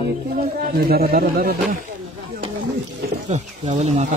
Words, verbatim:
darah darah darah darah. Ya boleh makan.